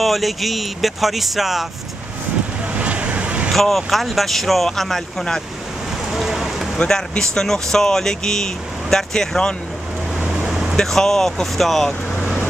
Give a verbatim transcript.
سالگی به پاریس رفت تا قلبش را عمل کند و در بیست و نه سالگی در تهران به خاک افتاد.